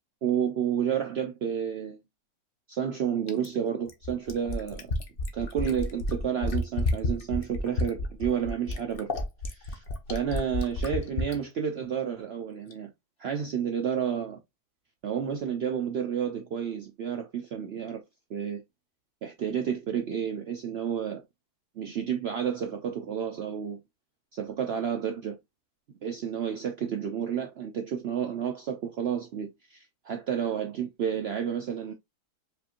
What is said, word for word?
و- وجا راح جاب آه، سانشو من بوروسيا برضه. سانشو ده كان كل انتقال عايزين سانشو عايزين سانشو، في الاخر جه ولا ما عملش حاجه برضه. فانا شايف ان هي مشكله اداره الاول، يعني حاسس ان الاداره لو هم مثلا جابوا مدير رياضي كويس بيعرف يفهم يعرف آه، احتياجات الفريق ايه، بحيث ان هو مش يجيب عدد صفقات وخلاص، او صفقات عليها ضجه بحيث ان هو يسكت الجمهور. لا، انت تشوف نوا- نواقصك وخلاص. ب- حتى لو هتجيب لعيبه مثلا